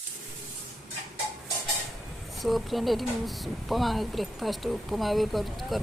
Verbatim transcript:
so friend ये उपमा breakfast उपमा भी कर